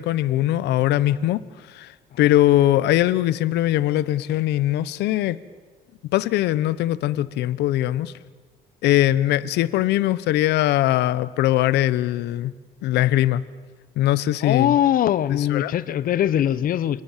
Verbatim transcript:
con ninguno ahora mismo, pero hay algo que siempre me llamó la atención y no sé, pasa que no tengo tanto tiempo, digamos. Eh, me- si es por mí, me gustaría probar el, la esgrima. No sé si Oh, te suena. muchacho, eres de los míos,